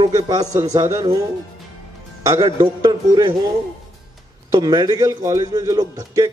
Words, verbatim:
के पास संसाधन हो, अगर डॉक्टर पूरे हो, तो मेडिकल कॉलेज में जो लोग धक्के